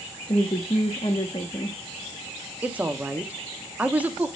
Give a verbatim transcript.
It is a huge undertaking. It's all right. I was a fool.